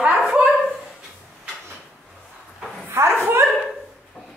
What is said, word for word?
حرف